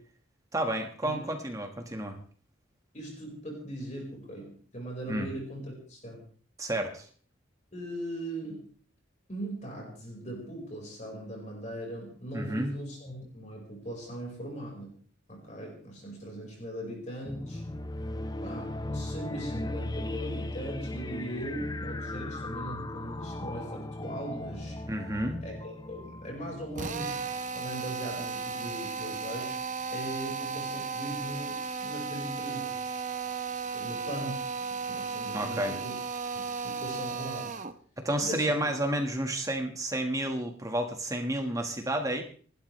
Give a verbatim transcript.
Está bem, con- E continua, continua. isto tudo para te dizer que, ok, que a Madeira é uma ilha Hum, com tradição. certo. Eh, Metade da população da Madeira não vive no Uhum. centro, não é população informada. Ok, nós temos trezentos mil habitantes, pá, cento e cinquenta mil habitantes, diria eu, ou duzentos, também não, não- isto não é factual, mas é, Uhum. é mais ou menos, também baseado no que, que eu vejo, é a população que vive na periferia, no campo, nós somos Ok. uma po- população rural. Então seria Dessa mais ou menos uns cem cem mil, por volta de cem mil na cidade aí?